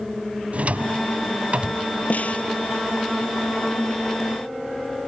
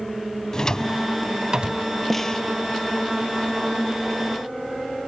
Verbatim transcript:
(no speech)